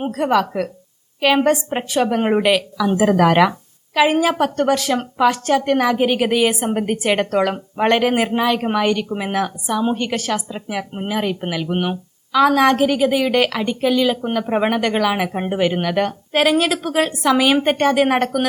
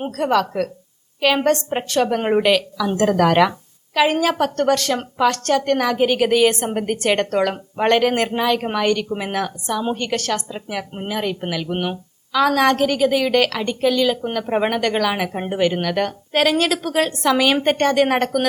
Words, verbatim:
മുഖവാക്ക്. Campus പ്രക്ഷോഭങ്ങളുടെ അന്തർധാര. കഴിഞ്ഞ പത്തു വർഷം പാശ്ചാത്യ നാഗരികതയെ സംബന്ധിച്ചിടത്തോളം വളരെ നിർണായകമായിരിക്കുമെന്ന് സാമൂഹിക ശാസ്ത്രജ്ഞർ മുന്നറിയിപ്പ് നൽകുന്നു. ആ നാഗരികതയുടെ അടിക്കല്ലിളക്കുന്ന പ്രവണതകളാണ് കണ്ടുവരുന്നത്. തെരഞ്ഞെടുപ്പുകൾ സമയം തെറ്റാതെ നടക്കുന്ന